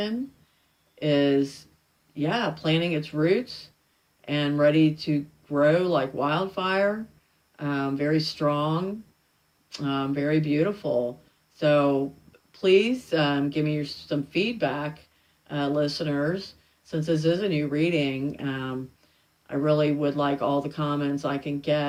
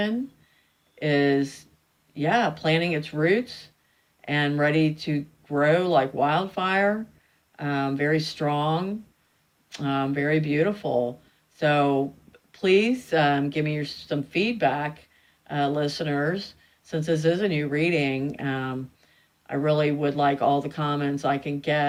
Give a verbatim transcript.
is, yeah, planting its roots and ready to grow like wildfire, um, very strong, um, very beautiful. So please um, give me your, some feedback, uh, listeners, since this is a new reading. Um, I really would like all the comments I can get.